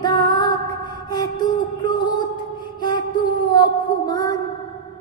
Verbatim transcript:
ডাক, এত ক্রোধ, এত অপমান।